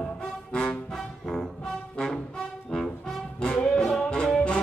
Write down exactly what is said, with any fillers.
(no speech)